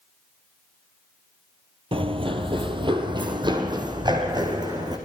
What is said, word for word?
(no speech)